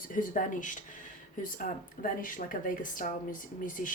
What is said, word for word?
who's vanished, who's um, vanished like a Vegas-style mus- musician.